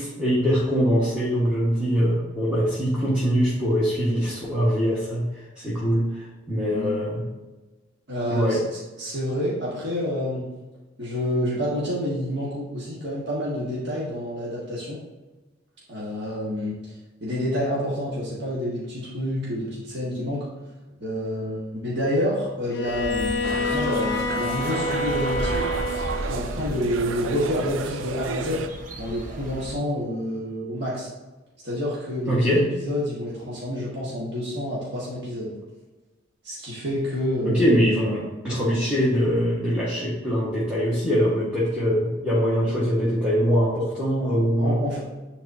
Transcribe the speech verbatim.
est hyper condensé, donc je me dis, heu: «Bon, bah, s'il continue, je pourrais suivre l'histoire via ça, c'est cool». Mais heu, Heu, c ouais. c c'est vrai. Après, hem, je je vais pas te mentir, mais il manque au aussi quand même pas mal de détails dans l'adaptation. Hem et des détails importants, tu vois? C'est pas des des petits trucs, heu, des petites scènes qui manquent. Heu, mais d'ailleurs, heu, il y a, mmh, comment, heu, il y a un nouveau studio d'animation qui est en train de refaire de F de A à Z en le condensant, heu, au max. C'est-à-dire que les OK. épisodes, ils vont les transformer, je pense, en deux cents à trois cents épisodes. Ce qui fait que, OK, heu mais ils vont être obligés de de lâcher plein de détails aussi alors, heu, peut-être qu'il y a moyen de choisir des détails moins importants en en ou en f